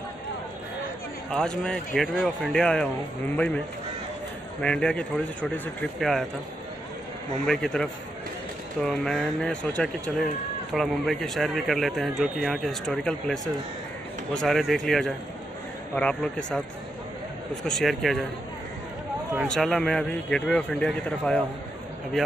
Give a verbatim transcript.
आज मैं gateway of India आया हूँ मुंबई में। मैं इंडिया की थोड़ी सी छोटी सी ट्रिप पे आया था मुंबई की तरफ, तो मैंने सोचा कि चले थोड़ा मुंबई की सैर भी कर लेते हैं, जो कि यहाँ के हिस्टोरिकल प्लेसेस हैं वो सारे देख लिया जाए और आप लोग के साथ उसको शेयर किया जाए। तो इंशाल्लाह मैं अभी गेटवे ऑफ इंडिया की तरफ आया हूँ।